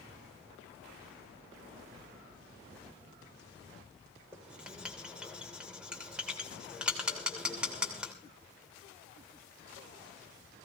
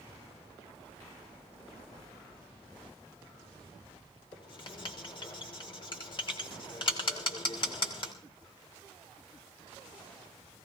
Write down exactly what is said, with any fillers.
(no speech)